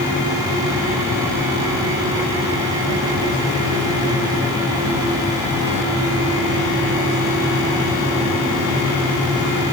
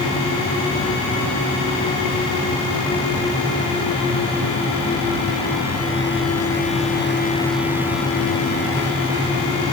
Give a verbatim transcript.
(no speech)